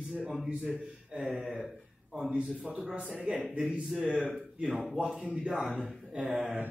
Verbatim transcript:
on these uh, on these photographs, and again there is uh, you know what can be done uh,